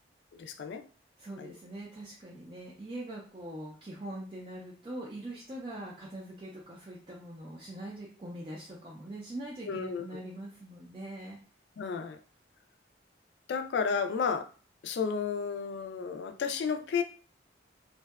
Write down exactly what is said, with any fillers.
ですかね。そうですね、はい、確かにね、家がこう基本ってなると、いる人が片付けとかそういったものをしないと、ゴミ出しとかもね、しないといけなくなりますもんね。はい。だから、まあ、その、私のペ